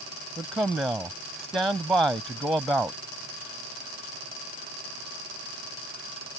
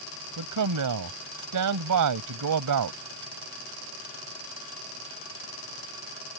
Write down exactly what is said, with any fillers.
But come now, stand by to go about.